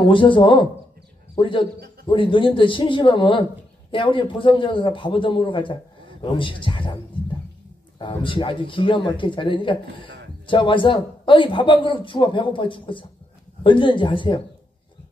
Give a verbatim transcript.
오셔서 우리 저 우리 누님들 심심하면 야 우리 보성정사 밥 얻어 먹으러 가자. 음식 잘합니다. 아, 음식 아주 기가 막히게 잘하니까 자 와서 어이 밥 한 그릇 주워 배고파 죽겠어. 언제든지 하세요.